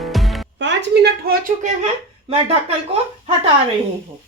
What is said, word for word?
पाँच मिनट हो चुके हैं, मैं ढक्कन को हटा रही हूँ।